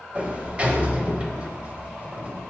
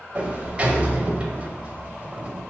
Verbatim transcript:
(no speech)